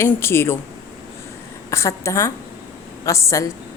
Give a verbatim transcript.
كيلو. أخذتها غسلت